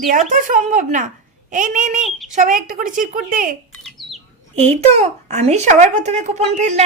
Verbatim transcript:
দেওয়া তো সম্ভব না। এই নে নে, সবাই একটা করে চিরকুট দে। এই তো আমি সবার প্রথমে কুপন ফেললাম।